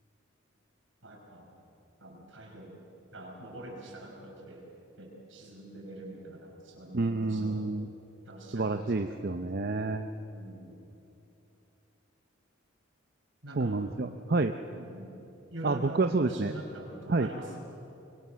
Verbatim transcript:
はいはい。あの、太陽が昇れて下がったら来て、ね、沈んで寝るみたいな形のうー言い方したら、ん。多分素晴らしい幸せそうですよだな。ね。うん。なんか、そうなんですよ。はい。あ、僕はそうですね。夜更かしなんかとはい。あります